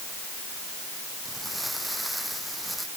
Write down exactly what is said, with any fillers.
(no speech)